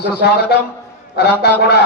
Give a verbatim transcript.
సుస్వాగతం. వారంతా కూడా